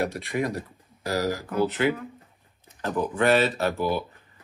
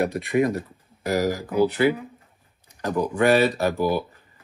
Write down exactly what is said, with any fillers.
At the tree, on the uh, gold mm-hmm. tree. I bought red, I bought